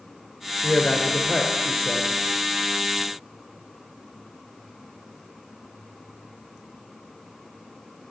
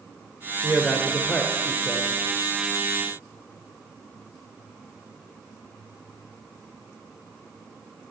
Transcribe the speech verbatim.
We are back at the park, he said.